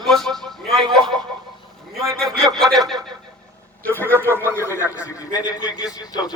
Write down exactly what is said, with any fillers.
mës ñooy wax ñooy def lépp ba dem te fi nga toog mën nga fa ñàkk si bi mais dañ koy gis